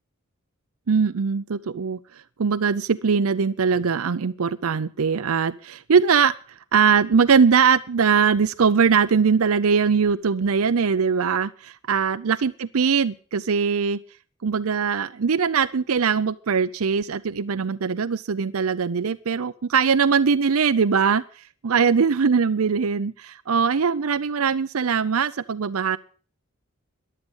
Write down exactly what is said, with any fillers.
Mm, totoo. Kumbaga disiplina din talaga ang importante at yun nga, at maganda at na-discover natin din talaga yang YouTube na yan, eh, 'di ba? At laking tipid kasi kumbaga hindi na natin kailangang mag-purchase at yung iba naman talaga gusto din talaga nila, eh, pero kung kaya naman din nila, eh, 'di ba? Kung kaya din naman nilang bilhin. Oh, ayan maraming maraming salamat sa pagbabahagi.